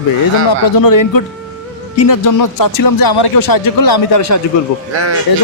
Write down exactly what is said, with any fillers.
এই জন্য আপনার জন্য রেইনকোট কেনার জন্য চাচ্ছিলাম যে আমার কেউ সাহায্য করলে আমি তার সাহায্য করবো।